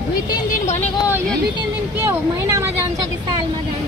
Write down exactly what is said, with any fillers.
दुई तीन दिन भनेको यो दुई तीन दिन के हो महिनामा जान्छ कि सालमा जान्छ